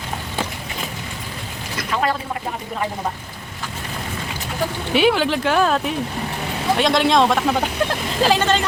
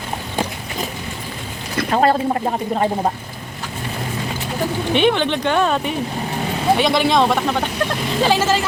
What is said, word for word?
Ako kaya ko din makatid kasi hindi ko na kayo bumaba. Eh, malaglag ka ate. Ay, ang galing niya oh, batak na batak. Lalay na talaga.